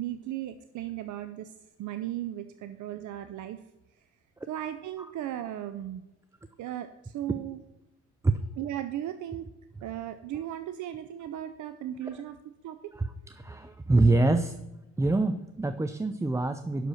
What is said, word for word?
neatly explained about this money which controls our life. So I think, um, uh, so yeah, do you think, uh, do you want to say anything about the conclusion of this topic? Yes, you know, the questions you asked with